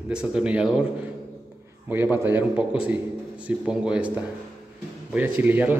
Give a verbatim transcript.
destornillador. Voy a batallar un poco si, si pongo esta. Voy a chilillarla.